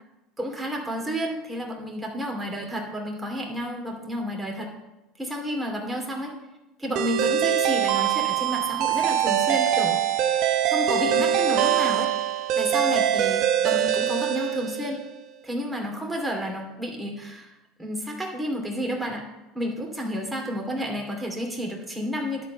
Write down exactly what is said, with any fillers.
Cũng khá là có duyên, thế là bọn mình gặp nhau ở ngoài đời thật, bọn mình có hẹn nhau gặp nhau ở ngoài đời thật. Thì sau khi mà gặp nhau xong ấy, thì bọn mình vẫn duy trì là nói chuyện ở trên mạng xã hội rất là thường xuyên, kiểu, không có bị ngắt kết nối lúc nào ấy. Về sau này thì bọn mình cũng có gặp nhau thường xuyên, thế nhưng mà nó không bao giờ là nó bị, ừm, xa cách đi một cái gì đâu bạn ạ. Mình cũng chẳng hiểu sao cái mối quan hệ này có thể duy trì được chín năm như th